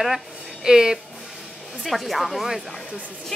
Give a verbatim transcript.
E spacchiamo, esatto, sì, sì.